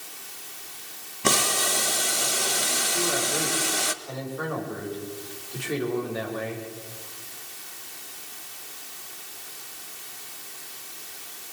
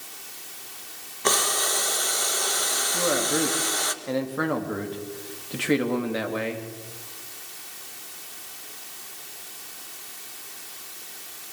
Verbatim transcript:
You are a brute, an infernal brute, to treat a woman that way.